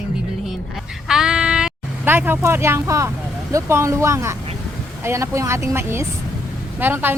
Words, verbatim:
Bibilihin. Hi! Right, how po? Yang po. Lupong luwang ah. Ayan na po yung ating mais. Meron tayong